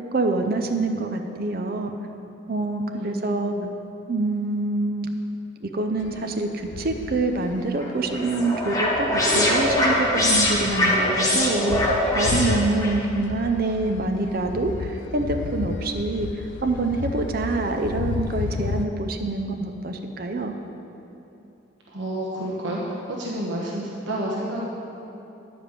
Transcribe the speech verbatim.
그걸 원하시는 것 같아요. 어 그래서 음 이거는 사실 규칙을 만들어 보시면 좋을 것 같아요. 친구분들이랑 만나서 "나는 공간에 만이라도 핸드폰 없이 한번 해 보자." 이런 걸 제안해 보시는 건 어떠실까요? 어 그럴까요? 어 지금 말씀 듣다가 생각